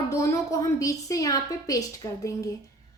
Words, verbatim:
दोनों को हम बीच से यहाँ पे पेस्ट कर देंगे।